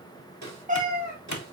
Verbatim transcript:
(no speech)